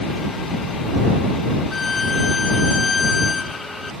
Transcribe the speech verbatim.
(no speech)